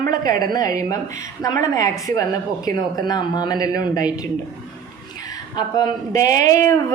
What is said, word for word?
നമ്മൾ കിടന്നു കഴിയുമ്പം നമ്മൾ മാക്സി വന്ന് പൊക്കി നോക്കുന്ന അമ്മാമനെല്ലാം ഉണ്ടായിട്ടുണ്ട്. അപ്പം ദയവ്